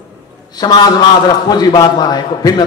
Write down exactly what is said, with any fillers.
समाजवाद र पुँजीवादमा रहेको भिन्न